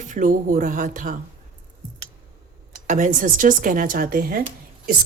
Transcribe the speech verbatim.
Flow हो रहा था। अब एंसेस्टर्स कहना चाहते हैं